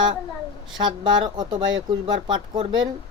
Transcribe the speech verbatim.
সাতবার অথবা একুশ বার পাঠ করবেন।